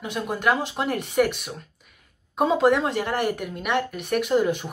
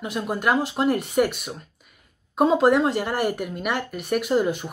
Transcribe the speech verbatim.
nos encontramos con el sexo. ¿Cómo podemos llegar a determinar el sexo de los sujetos?